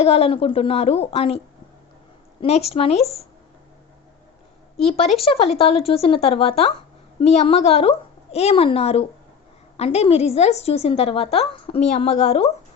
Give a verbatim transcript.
అడగాలనుకుంటున్నారు అని. Next one is, ఈ పరీక్ష ఫలితాలు చూసిన తర్వాత మీ అమ్మగారు ఏమన్నారు? అంటే మీ రిజల్ట్స్ చూసిన తర్వాత మీ అమ్మగారు